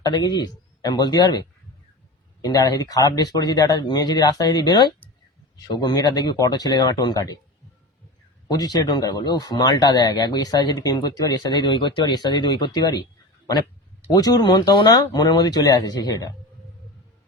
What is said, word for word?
দেখেছিস আমি বলতে পারবে? কিন্তু আর যদি খারাপ ড্রেস পরে যদি একটা মেয়ে যদি রাস্তায় যদি বেরোয়, সৌগ্য মেয়েটা দেখবি কত ছেলে আমার টোন কাটে, প্রচুর ছেলে টোন কাটে, বলে ও মালটা দেখ, একবার এর সাথে যদি প্রেম করতে পারি, এর সাথে যদি ওই করতে পারি, এর সাথে যদি ওই করতে পারি, মানে প্রচুর মন্তব্য না মনের মধ্যে চলে আসে সেই ছেলেটা।